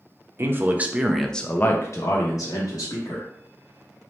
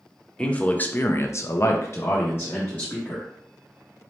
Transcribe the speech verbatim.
painful experience alike to audience and to speaker.